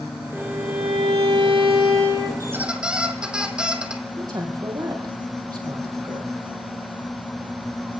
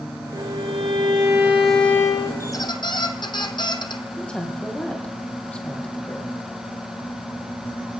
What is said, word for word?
Time for what?